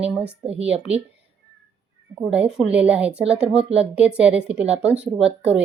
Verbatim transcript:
आणि मस्त ही आपली कुरडई फुललेली आहे। चला तर मग लगेच या रेसिपीला आपण सुरुवात करूया।